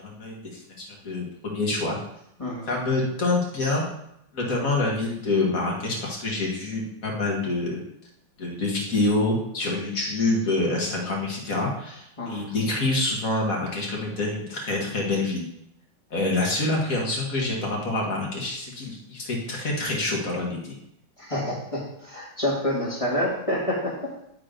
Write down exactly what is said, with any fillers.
vraiment une destination de premier choix. Mmh. Ça me tente bien, notamment la ville de Marrakech, parce que j'ai vu pas mal de, de, de vidéos sur YouTube, euh, Instagram, et cetera. Et ils Mmh. décrivent souvent Marrakech comme étant une très très belle ville. Euh, la seule appréhension que j'ai par rapport à Marrakech, c'est qu'il il fait très très chaud pendant l'été. Tu as peur de la chaleur?